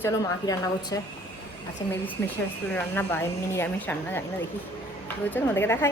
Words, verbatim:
চলো মা কি রান্না করছে। আচ্ছা মেবি স্পেশাল রান্না বা এমনি নিরামিষ রান্না জানি না, দেখি। চলো তোমাদেরকে দেখাই।